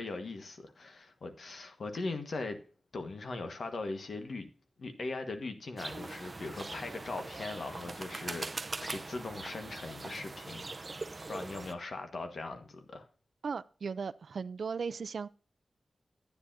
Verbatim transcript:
有意思。我我最近在抖音上有刷到一些滤滤 A I 的滤镜啊，就是比如说拍个照片，然后就是可以自动生成一个视频，不知道你有没有刷到这样子的？哦，有的很多类似像